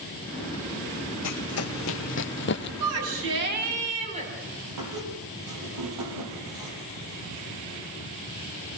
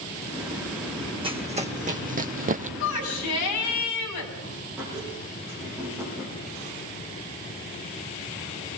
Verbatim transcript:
For shame!